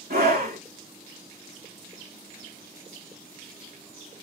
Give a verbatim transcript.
(no speech)